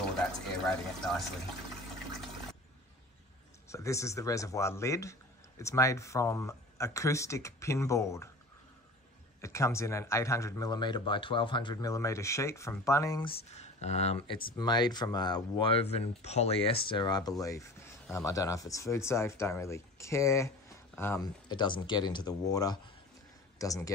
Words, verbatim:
All that's aerating it nicely. So this is the reservoir lid. It's made from acoustic pinboard. It comes in an eight hundred millimeter by twelve hundred millimeter sheet from Bunnings. Um, it's made from a woven polyester, I believe. Um, I don't know if it's food safe, don't really care. Um, it doesn't get into the water, doesn't get